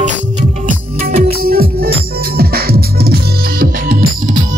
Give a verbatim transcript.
(no speech)